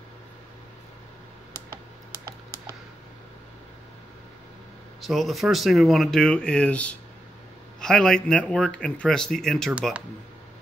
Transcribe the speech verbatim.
So the first thing we want to do is highlight network and press the enter button.